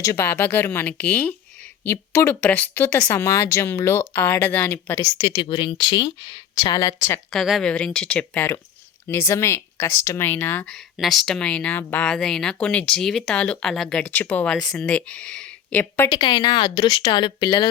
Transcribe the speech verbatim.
రోజు బాబాగారు మనకి ఇప్పుడు ప్రస్తుత సమాజంలో ఆడదాని పరిస్థితి గురించి చాలా చక్కగా వివరించి చెప్పారు. నిజమే, కష్టమైన, నష్టమైన, బాధైన కొన్ని జీవితాలు అలా గడిచిపోవాల్సిందే. ఎప్పటికైనా అదృష్టాలు పిల్లల